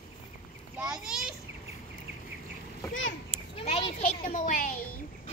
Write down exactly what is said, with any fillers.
Ready? Swim. Ready, take them away.